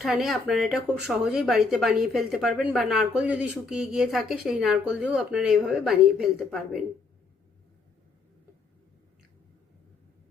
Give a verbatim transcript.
ঠানে আপনারা এটা খুব সহজেই বাড়িতে বানিয়ে ফেলতে পারবেন, বা নারকেল যদি শুকিয়ে গিয়ে থাকে সেই নারকেল দিয়েও আপনারা এইভাবে বানিয়ে ফেলতে পারবেন।